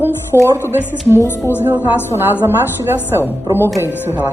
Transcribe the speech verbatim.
conforto desses músculos relacionados à mastigação, promovendo seu relaxamento